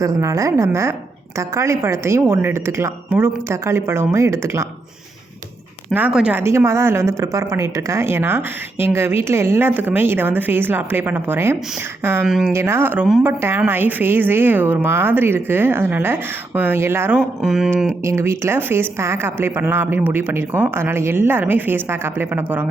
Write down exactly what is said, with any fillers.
இருக்கிறதுனால நம்ம தக்காளி பழத்தையும் ஒன்று எடுத்துக்கலாம். முழு தக்காளி பழமுமே எடுத்துக்கலாம். நான் கொஞ்சம் அதிகமாக தான் அதில் வந்து ப்ரிப்பேர் பண்ணிகிட்ருக்கேன். ஏன்னா எங்கள் வீட்டில் எல்லாத்துக்குமே இதை வந்து ஃபேஸில் அப்ளை பண்ண போகிறேன். ஏன்னா ரொம்ப டேன் ஆகி ஃபேஸே ஒரு மாதிரி இருக்குது. அதனால் எல்லோரும் எங்கள் வீட்டில் ஃபேஸ் பேக் அப்ளை பண்ணலாம் அப்படின்னு முடிவு பண்ணியிருக்கோம். அதனால் எல்லாருமே ஃபேஸ் பேக் அப்ளை பண்ண போகிறோங்க.